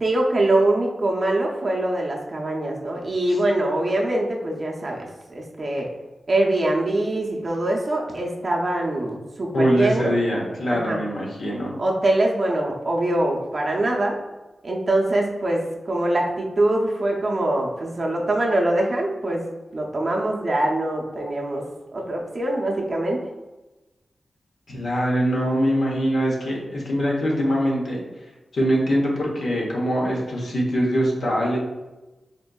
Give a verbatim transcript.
Te digo que lo único malo fue lo de las cabañas, ¿no? Y bueno, obviamente, pues ya sabes, este, Airbnbs y todo eso estaban súper Full ese llenos. día, claro, me Ajá. imagino. Hoteles, bueno, obvio, para nada. Entonces, pues como la actitud fue como, pues o lo toman o lo dejan, pues lo tomamos, ya no teníamos otra opción, básicamente. Claro, no me imagino, es que, es que mira que últimamente yo no entiendo por qué como estos sitios de hostal